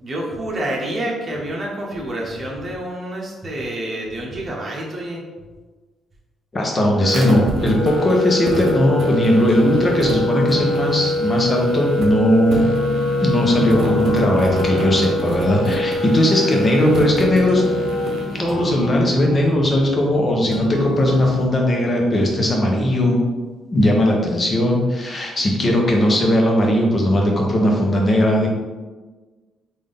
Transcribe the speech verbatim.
Yo juraría que había una configuración de un, este, de un gigabyte, oye. Hasta donde sé, no. El poco F siete no, ni el, el Ultra, que se supone que es el más, más alto, no, no salió con un terabyte que yo sepa, ¿verdad? Y tú dices que negro, pero es que negros, todos los celulares se ven negros, ¿sabes cómo? O si no te compras una funda negra, pero este es amarillo, llama la atención. Si quiero que no se vea el amarillo, pues nomás le compro una funda negra.